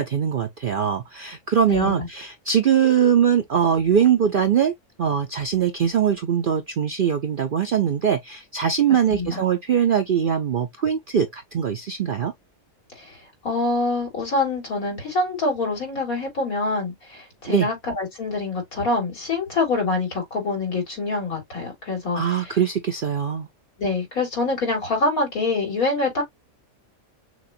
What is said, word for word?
되는 것 같아요. 그러면 네. 지금은 어 유행보다는 어 자신의 개성을 조금 더 중시 여긴다고 하셨는데 자신만의 맞습니다. 개성을 표현하기 위한 뭐 포인트 같은 거 있으신가요? 어 우선 저는 패션적으로 생각을 해 보면 제가 네. 아까 말씀드린 것처럼 시행착오를 많이 겪어 보는 게 중요한 것 같아요. 그래서 아 그럴 수 있겠어요. 네. 그래서 저는 그냥 과감하게 유행을 딱